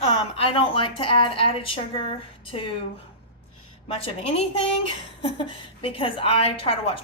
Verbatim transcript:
Um, I don't like to add added sugar to much of anything because I try to watch